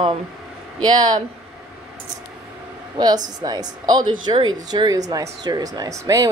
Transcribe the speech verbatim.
Um, yeah. What else is nice? Oh, the jury. The jury is nice. The jury is nice. But anyway.